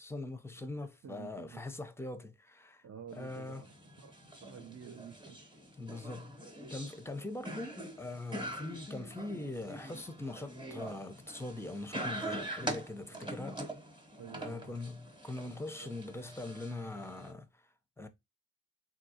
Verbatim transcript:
خصوصا لما يخش لنا في في حصة احتياطي. اه دي آه بتبقى خسارة كبيرة دي. بالظبط. كان كان في برضه آه في كان في حصة نشاط آه اقتصادي أو نشاط مبدئي، حاجة زي كده تفتكرها؟ ايوه آه ايوه. كنا كنا بنخش المدرسة تعمل لنا